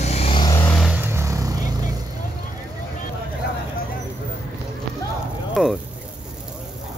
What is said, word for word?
Oh.